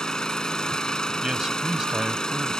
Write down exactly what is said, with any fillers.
Yes, please dive forward.